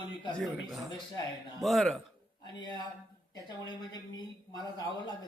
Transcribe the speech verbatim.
सदस्य आहे ना. बरं. आणि त्याच्यामुळे म्हणजे मी मला जावं लागत